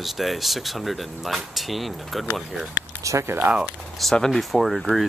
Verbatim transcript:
Day six hundred nineteen, a good one here. Check it out, seventy-four degrees.